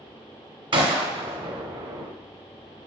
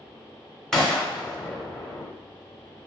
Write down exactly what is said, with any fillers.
(no speech)